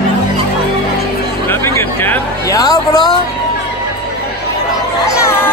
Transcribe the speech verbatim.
Loving it, Cam? Yeah, bro.